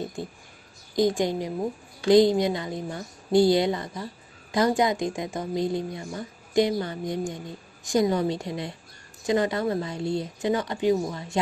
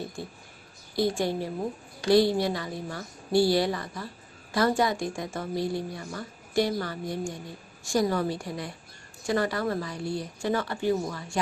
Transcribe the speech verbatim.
သည်အေးကျိန်နှင့်မူလေးမျက်နှာလေးမှာနေရဲလာကတောင်းကြတည်တတ်သောမီးလေးများမှာတင်းမာမြဲမြံနေရှင်လော်မိထင်တယ်ကျွန်တော်တောင်းပန်ပါလေးရဲ့ကျွန်တော်အပြုတ်မူဟာ